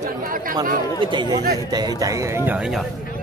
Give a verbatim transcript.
Mà nó cứ chạy chạy chạy chạy chạy nhờ nhờ